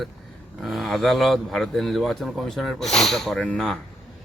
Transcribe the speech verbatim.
আদালত ভারতের নির্বাচন কমিশনের প্রশংসা করেন না।